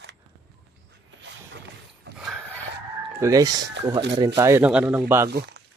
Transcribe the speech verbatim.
So guys, kuha na rin tayo ng ano ng bago.